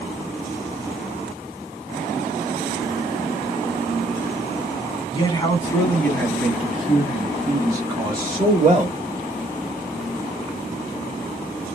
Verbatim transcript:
Yet how thrilling it has been to hear him plead his cause so well.